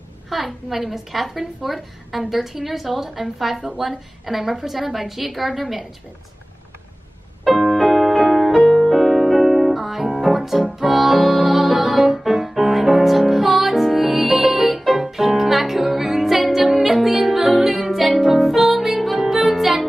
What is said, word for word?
Hi, my name is Catherine Ford. I'm thirteen years old, I'm five foot one, and I'm represented by Gia Gardner Management. I want to ball, I want to party, pink macaroons and a million balloons and performing baboons and